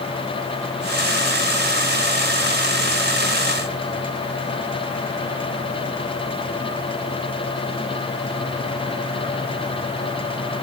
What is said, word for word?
(no speech)